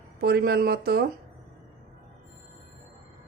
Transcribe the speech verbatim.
পরিমাণ মতো